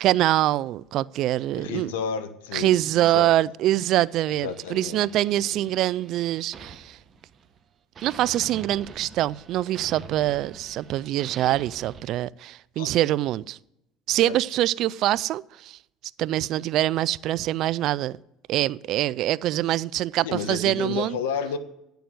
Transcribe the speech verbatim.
canal, qualquer Resort, resort, exato, exatamente. Por isso não exatamente. tenho assim grandes. Não faço assim grande questão. Não vivo só para só para viajar e só para conhecer o mundo. Sempre as pessoas que o façam, também se não tiverem mais esperança em mais nada, é, é, é a coisa mais interessante que há Sim, para mas assim fazer no estamos a mundo. falar de